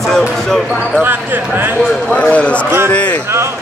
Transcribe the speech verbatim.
Tell me, show me. Yeah, let's get it.